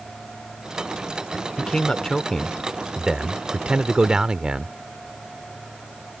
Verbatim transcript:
He came up choking, then pretended to go down again.